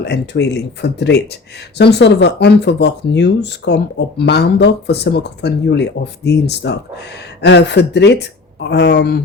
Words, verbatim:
en tweeling verdriet. Soms zullen we onverwacht nieuws komen op maandag, voor sommige van jullie of dinsdag. Uh, verdriet um,